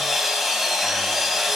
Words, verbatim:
(no speech)